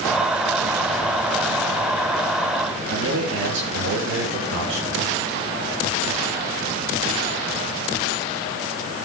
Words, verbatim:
Kindly ask ordinary precaution.